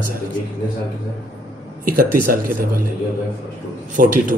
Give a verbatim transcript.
इकतीस साल के थे पहले, फोर्टी टू